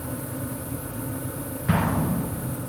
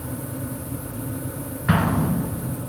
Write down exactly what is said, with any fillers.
(no speech)